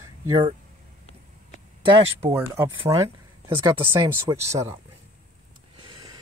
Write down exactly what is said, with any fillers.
Your dashboard up front has got the same switch setup.